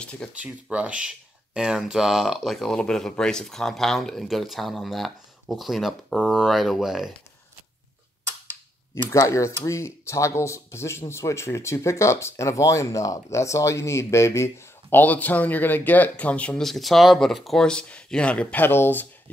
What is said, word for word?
Just take a toothbrush and uh, like a little bit of abrasive compound and go to town on that. We'll clean up right away. You've got your three toggles position switch for your two pickups and a volume knob. That's all you need, baby. All the tone you're going to get comes from this guitar, but of course, you're going to have your pedals,